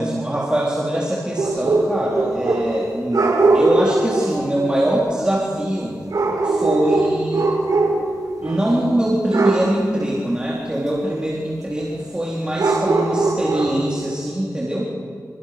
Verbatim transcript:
Rafael, sobre essa questão, cara, é, eu acho que assim, o meu maior desafio foi não o meu primeiro emprego, né? Porque o meu primeiro emprego foi mais como uma experiência, assim, entendeu?